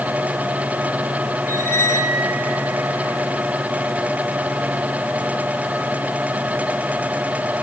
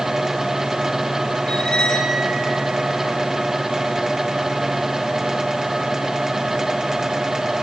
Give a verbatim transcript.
(no speech)